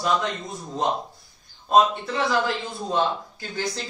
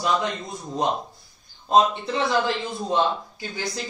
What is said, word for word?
ज्यादा यूज हुआ और इतना ज्यादा यूज हुआ कि बेसिक